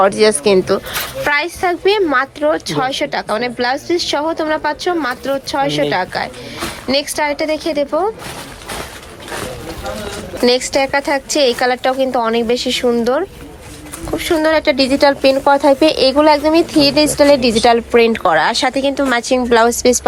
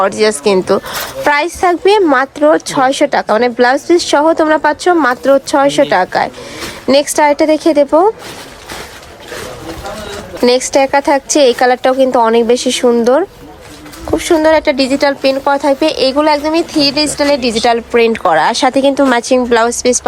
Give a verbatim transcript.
Gorgeous কিন্তু price থাকবে মাত্র ছয়শো টাকা, মানে ব্লাউজ পিস সহ তোমরা পাচ্ছ মাত্র ছয়শো টাকায়। নেক্সট আরেকটা দেখিয়ে দেবো। নেক্সট একা থাকছে এই কালারটাও কিন্তু অনেক বেশি সুন্দর, খুব সুন্দর একটা ডিজিটাল প্রিন্ট করা থাকবে। এগুলো একদমই থ্রি ডি স্টাইলে ডিজিটাল প্রিন্ট করা, আর সাথে কিন্তু ম্যাচিং ব্লাউজ পিস